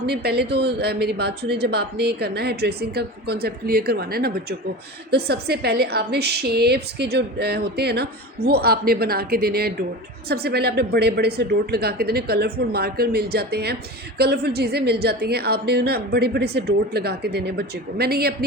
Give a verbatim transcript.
आपने पहले तो मेरी बात सुने, जब आपने करना है ट्रेसिंग का कॉन्सेप्ट क्लियर करवाना है ना बच्चों को, तो सबसे पहले आपने शेप्स के जो होते हैं ना वो आपने बना के देने हैं डॉट। सबसे पहले आपने बड़े बड़े से डॉट लगा के देने, कलरफुल मार्कर मिल जाते हैं, कलरफुल चीज़ें मिल जाती हैं, आपने ना बड़े बड़े से डॉट लगा के देने बच्चे को। मैंने ये अपनी